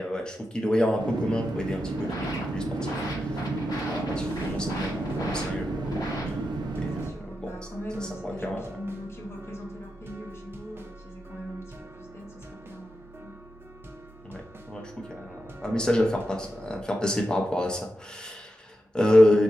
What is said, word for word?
Euh, ouais, je trouve qu'il devrait y avoir un pot commun pour aider un petit peu tous les, tous les sportifs. À partir du moment où ça devient sérieux. Et, bon, bah, ça, ça, ça pourrait plaire. Qui vont représenter leur pays au J O, qu'ils aient quand même un petit peu plus d'aide, ça serait bien. Ouais, ouais, je trouve qu'il y a un message à faire, passe, à faire passer par rapport à ça. Euh,